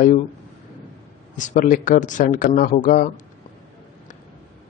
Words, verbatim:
इस पर लिखकर सेंड करना होगा।